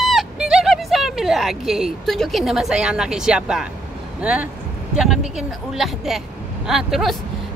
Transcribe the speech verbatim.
Tidak nggak bisa ambil lagi. Tunjukin nama saya anaknya siapa. Hah? Jangan bikin ulah deh. Ah, terus